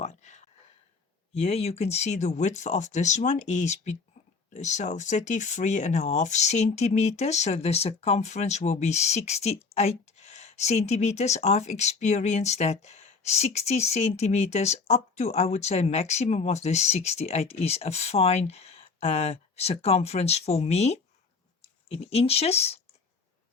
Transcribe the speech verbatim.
Here you can see the width of this one is so thirty-three and a half centimeters. So the circumference will be sixty-eight centimeters. I've experienced that sixty centimeters up to, I would say, maximum of this sixty-eight is a fine uh, circumference for me. In inches,